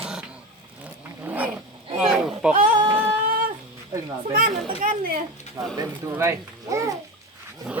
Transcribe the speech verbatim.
Pop. Ay natin. Saan ang tagal niya? Natin tulay.